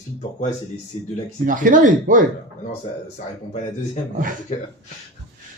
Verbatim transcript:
explique pourquoi c'est ces deux-là qui s'expriment. C'est marqué là, oui. Ouais. Voilà. Maintenant, ça ne répond pas à la deuxième. En tout cas.